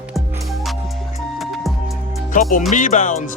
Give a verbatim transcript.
Couple me bounds.